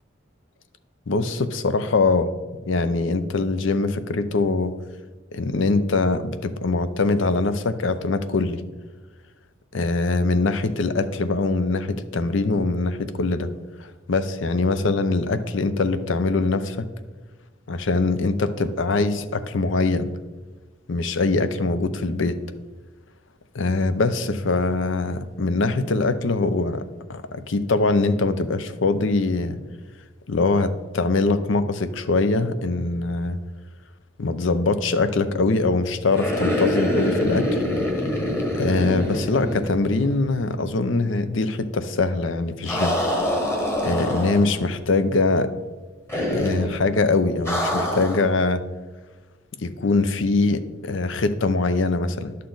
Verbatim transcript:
بص بصراحة، يعني انت الجيم فكرته ان انت بتبقى معتمد على نفسك اعتماد كلي. آه، من ناحية الأكل بقى ومن ناحية التمرين ومن ناحية كل ده. بس يعني مثلا الأكل انت اللي بتعمله لنفسك، عشان انت بتبقى عايز أكل معين، مش أي أكل موجود في البيت. آه، بس فمن ناحية الأكل هو أكيد طبعا إن أنت ما تبقاش فاضي، اللي هو تعمل لك مقصك شوية إن ما تظبطش أكلك قوي أو مش تعرف تنتظم قوي في الأكل. آه، بس لا، كتمرين أظن دي الحتة السهلة يعني في الجيم. آه، إن هي مش محتاجة آه، حاجة قوي، أو مش محتاجة يكون في آه، خطة معينة مثلا.